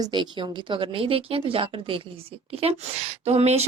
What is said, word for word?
देखी होंगी, तो अगर नहीं देखी हैं तो जाकर देख लीजिए, ठीक है। तो हमेशा